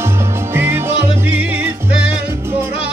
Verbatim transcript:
(no speech)